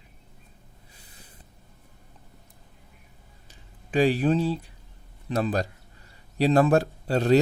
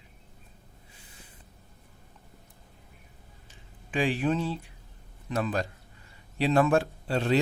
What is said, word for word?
to a unique number. ये number